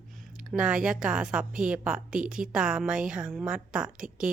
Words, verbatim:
นายกาสัพเพปฏิทิตาไมหังมัตตะเก